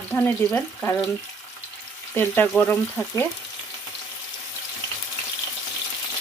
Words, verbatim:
সাবধানে দিবেন, কারণ তেলটা গরম থাকে।